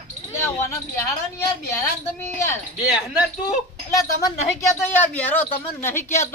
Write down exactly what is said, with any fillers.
લે ઓને બિહારો ને યાર બિહારા તમે યાર બેહને તું એટલે તમને નહીં કહેતો યાર બિહારો તમને નહીં કહેતો